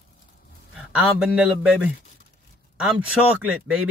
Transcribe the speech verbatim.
I'm vanilla, baby. I'm chocolate, baby.